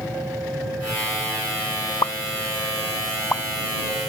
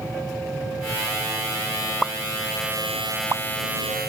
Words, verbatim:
(no speech)